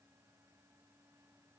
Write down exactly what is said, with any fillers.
(no speech)